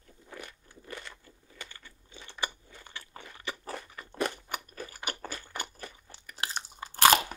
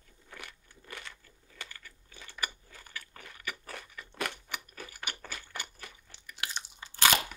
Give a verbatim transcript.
(no speech)